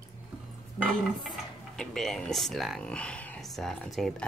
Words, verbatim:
Beans. Beans lang. Sa